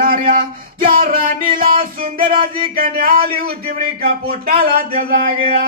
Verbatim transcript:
जारणीला सुंदराची कन्या आली होती का पोटाला त्या जागेला